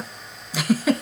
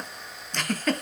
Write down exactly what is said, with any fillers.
(no speech)